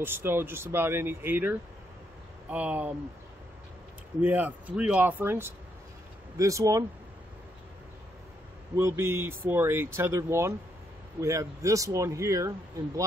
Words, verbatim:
We'll stow just about any aider. Um, we have three offerings. This one will be for a tethered one. We have this one here in black.